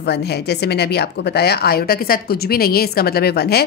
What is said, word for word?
One है। जैसे मैंने अभी आपको बताया आयोटा के साथ कुछ भी नहीं है, इसका मतलब है वन है।